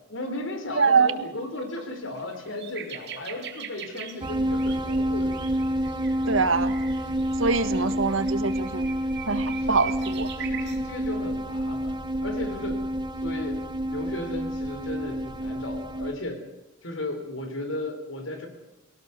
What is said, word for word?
我明明想的整体工作就是想要签这个，我还要自备签这个。对啊，所以怎么说呢？这些就是，唉，不好说。这就很麻烦，而且就是，所以留学生其实真的挺难找的，而且就是我觉得我在这